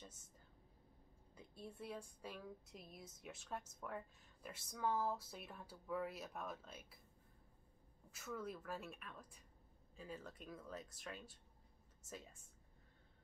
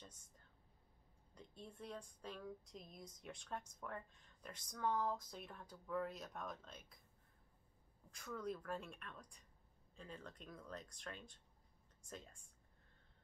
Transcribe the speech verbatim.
just the easiest thing to use your scraps for. They're small, so you don't have to worry about like truly running out and it looking like strange. So yes,